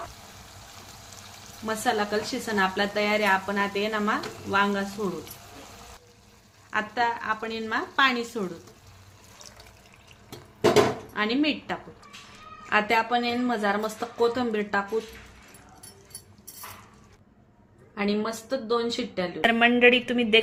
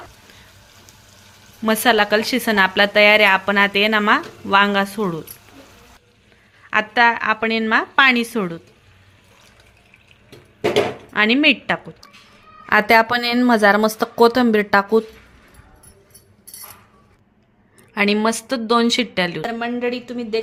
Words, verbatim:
मसाला कलशीसन आपला तयार आहे। आपण आता एनामा वांगा सोडू। आता आपण एनमा पाणी सोडू आणि मीठ टाकू। आता आपण एन मजार मस्त कोथिंबीर टाकू आणि मस्त दोन शिट्ट्या लिहू। तर मंडळी तुम्ही